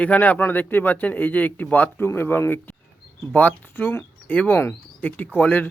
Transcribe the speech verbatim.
এখানে আপনারা দেখতেই পাচ্ছেন এই যে একটি বাথরুম এবং একটি বাথরুম এবং একটি কলের